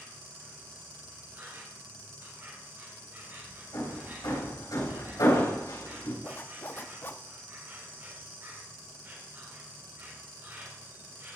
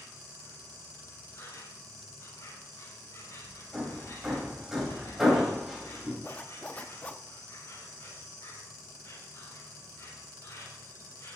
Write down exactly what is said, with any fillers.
(no speech)